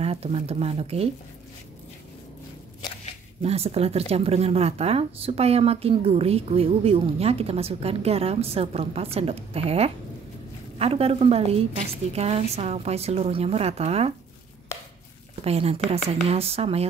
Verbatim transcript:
Nah, teman-teman, oke. Okay? Nah, setelah tercampur dengan merata, supaya makin gurih kue ubi ungunya, kita masukkan garam seperempat sendok teh. Aduk-aduk kembali, pastikan sampai seluruhnya merata, supaya nanti rasanya sama ya.